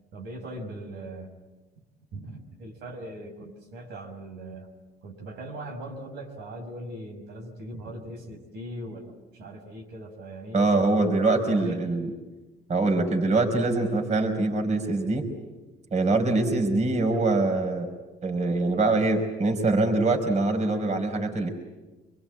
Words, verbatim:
طب ايه طيب ال- الفرق؟ كنت سمعت عن ال... كنت بكلم واحد برضه قبلك فقعد يقول لي انت لازم تجيب هارد اس اس دي ولا مش عارف ايه كده، فيعني ايه اه هو دلوقتي ال... الفرق؟ ال... هقول لك دلوقتي لازم تبقى فعلا تجيب هارد اس اس دي. الهارد الاس اس دي هو آه، يعني بقى ايه، ننسى الرام دلوقتي. الهارد اللي هو بيبقى عليه حاجات